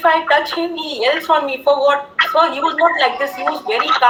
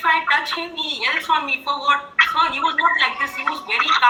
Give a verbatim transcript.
If I touch him, he yells on me for what? So he was not like this. He was very calm.